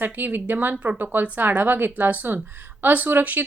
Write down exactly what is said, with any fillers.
साठी विद्यमान प्रोटोकॉलचा आढावा घेतला असून असुरक्षित